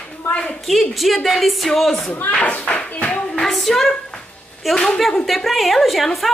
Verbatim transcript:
Mas, que dia delicioso. Mas eu... A senhora... Eu não perguntei pra ela, já não falou.